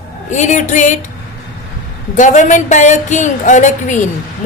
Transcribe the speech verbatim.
illiterate, government by a king or a queen.